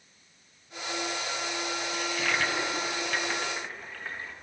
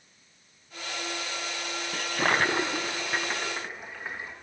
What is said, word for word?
(no speech)